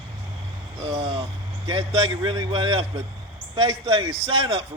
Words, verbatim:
Uh, can't think of really what else, but base thing is sign up for